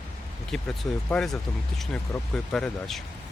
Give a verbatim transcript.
який працює в парі з автоматичною коробкою передач.